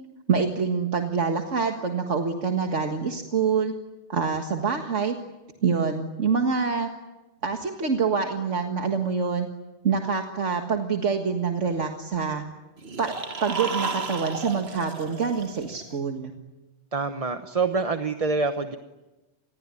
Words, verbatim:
maikling paglalakad 'pag nakauwi ka na galing school, ah, sa bahay, 'yun. Yung mga, ah, simpleng gawain lang na alam mo 'yun, nakakapagbigay din ng relax sa pa pagod na katawan sa maghapon galing sa school. Tama, sobrang agree talaga ako diyan.